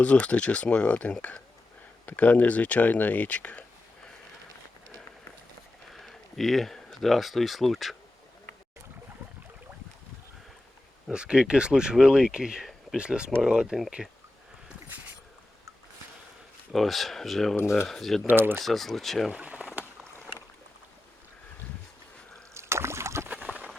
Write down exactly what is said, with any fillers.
До зустрічі, смородинка. Така незвичайна річка. І здравствуй, Случ. Наскільки Случ великий після смородинки. Ось, вже вона з'єдналася з Лучем.